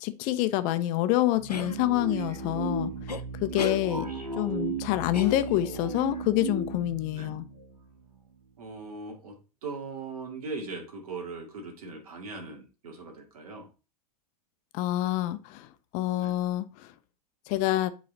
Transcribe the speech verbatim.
지키기가 많이 어려워지는 상황이어서 그게 좀 잘 안 되고 있어서 그게 좀 네. 고민이에요. 어 어떤 게 이제 그거를 그 루틴을 방해하는 요소가 될까요? 아. 네. 어 제가